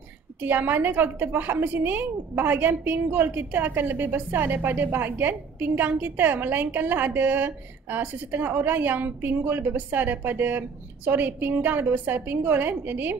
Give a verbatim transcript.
Okay, yang mana kalau kita faham di sini, bahagian pinggul kita akan lebih besar daripada bahagian pinggang kita. Melainkanlah ada uh, sesetengah orang yang pinggul lebih besar daripada, sorry, pinggang lebih besar pinggul. Eh. Jadi,